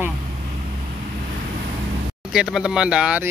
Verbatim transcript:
Oke teman-teman, dari